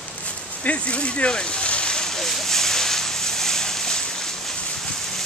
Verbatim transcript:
Pensi, what are you doing?